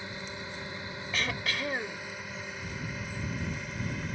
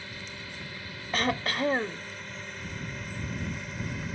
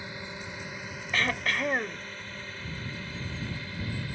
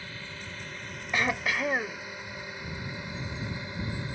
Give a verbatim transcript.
(no speech)